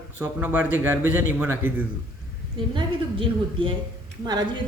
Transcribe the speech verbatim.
શોપના બહાર જે ગાર્બેજ છે ને એમાં નાખી દીધું. એમ ના કીધું જીન હોતી મારા જેવી